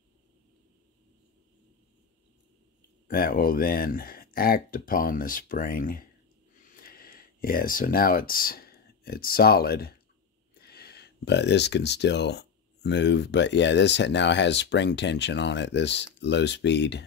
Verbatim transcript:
that will then act upon the spring. Yeah, so now it's it's solid, but this can still move. But yeah, this now has spring tension on it, this low speed